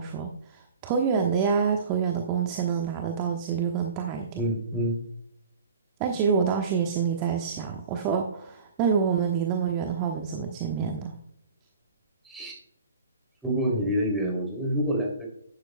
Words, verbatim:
说，投远的呀，投远的攻击能拿得到的几率更大一点。嗯嗯。但其实我当时也心里在想，我说，那如果我们离那么远的话，我们怎么见面呢？如果你离得远，我觉得如果两个